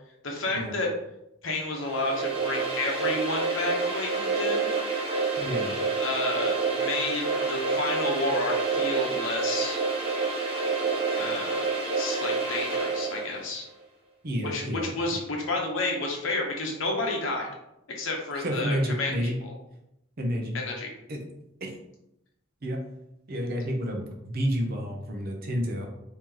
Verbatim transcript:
The fact Yeah. that Pain was allowed to bring everyone back the way he did, Yeah. uh, made the final war arc feel less, uh, s- like dangerous, I guess. Yeah, Which, which yeah. was, which by the way was fair because nobody died except for Except for the Neji, command Neji, people and Neji. and Neji. It, yeah. Yeah, the guy hit with a Biju bomb from the Ten Tail.